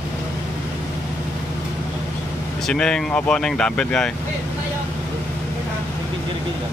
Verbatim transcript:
Di sini apa neng dampet guys?